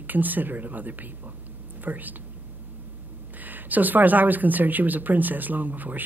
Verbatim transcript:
considerate of other people first. So as far as I was concerned, she was a princess long before she